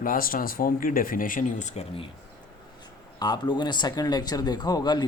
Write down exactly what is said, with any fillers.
Laplace transform की definition use करनी है। आप लोगों ने सेकंड लेक्चर देखा होगा